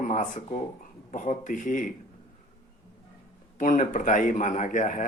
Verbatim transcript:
मास को बहुत ही पुण्य प्रदायी माना गया है।